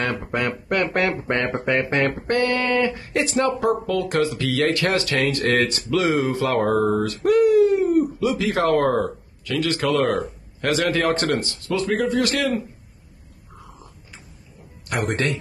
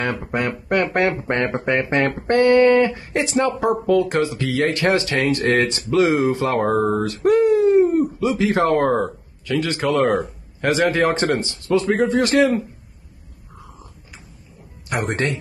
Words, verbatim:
It's now purple because the pH has changed. It's blue flowers. Woo! Blue pea flower. Changes color. Has antioxidants. Supposed to be good for your skin. Have a good day.